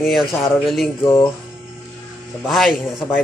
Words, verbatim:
Ngayon sa araw ng linggo, sa bahay, nasa bahay